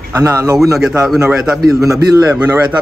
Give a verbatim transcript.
And now, no, we not get a, we not write a bill, we not bill them, we not write a